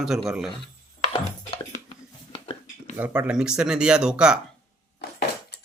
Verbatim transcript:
चालू कर low गलपाटला mixer ने दिया धोखा।